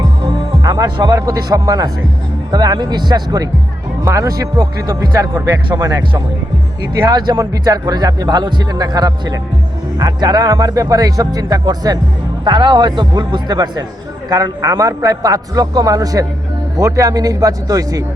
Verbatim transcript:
আমার সবার প্রতি সম্মান আছে, তবে আমি বিশ্বাস করি মানুষই প্রকৃত বিচার করবে এক সময় না এক সময়। ইতিহাস যেমন বিচার করে যে আপনি ভালো ছিলেন না খারাপ ছিলেন। আর যারা আমার ব্যাপারে এইসব চিন্তা করছেন তারাও হয়তো ভুল বুঝতে পারছেন, কারণ আমার প্রায় পাঁচ লক্ষ মানুষের ভোটে আমি নির্বাচিত হয়েছি।